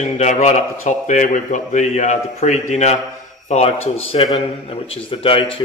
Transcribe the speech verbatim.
And uh, right up the top there we've got the, uh, the pre-dinner five till seven, which is the day two